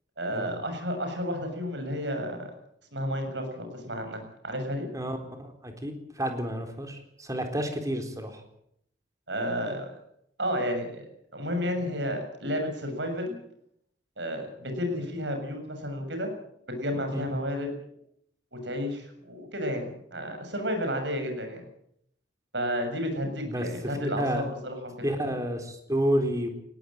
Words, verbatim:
آه، اشهر اشهر واحده فيهم اللي هي اسمها ماينكرافت، لو تسمع عنها، عارفها دي؟ اه اكيد في حد ما يعرفهاش، بس ما لعبتهاش كتير الصراحه. اه. آه، يعني المهم يعني هي لعبه سرفايفل. آه بتبني فيها بيوت مثلا وكده، بتجمع فيها امم. موارد وتعيش وكده يعني. آه سرفايفل عاديه جدا يعني. فدي بتهديك، يعني بس بتهدي الاعصاب فيها بصراحه وكده. فيها ستوري